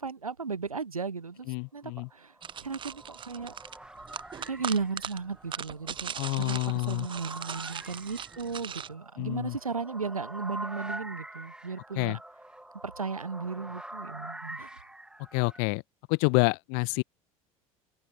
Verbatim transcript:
fine apa, baik-baik aja gitu. Terus Mhm ternyata kok mhm. akhir-akhir ini kok kayak kayak kehilangan semangat gitu loh. Jadi kayak kenapa selalu Oh. membanding-bandingkan gitu, gitu. Gimana Mmm. sih caranya biar nggak ngebanding-bandingin gitu, biar punya Oke. kepercayaan diri gitu gimana? Oke oke, aku coba ngasih